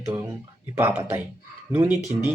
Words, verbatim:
itong ipapatay. Ngunit hindi